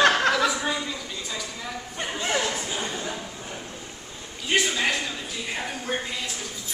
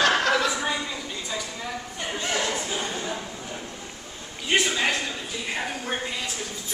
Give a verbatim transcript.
I was drinking. Are you texting that? Can you just imagine that they didn't have him wear pants because he was